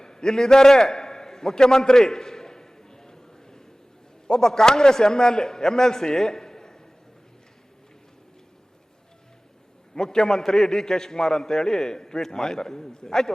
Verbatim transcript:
ಇಲ್ಲಿದ್ದಾರೆ ಮುಖ್ಯಮಂತ್ರಿ, ಒಬ್ಬ Congress M L M L C ಮುಖ್ಯಮಂತ್ರಿ ಡಿ ಕೆ ಶಿವಕುಮಾರ್ ಅಂತ ಹೇಳಿ ಟ್ವೀಟ್ ಮಾಡ್ತಾರೆ. ಆಯ್ತು.